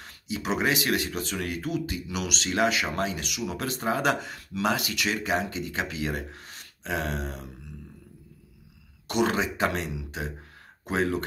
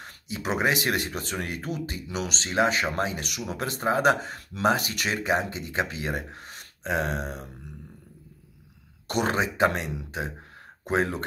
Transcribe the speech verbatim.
I progressi e le situazioni di tutti, non si lascia mai nessuno per strada, ma si cerca anche di capire eh, correttamente quello che